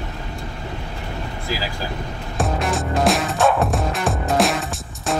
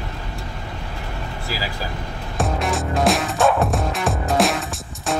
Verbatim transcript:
See you next time.